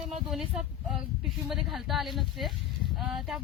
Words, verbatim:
मला दोन्ही साप पिशवीमध्ये घालता आले नसते. त्या